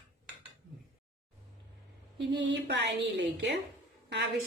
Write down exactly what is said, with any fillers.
ഇനി ഈ പാനിയിലേക്ക് ആവശ്യം